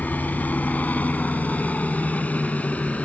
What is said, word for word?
(no speech)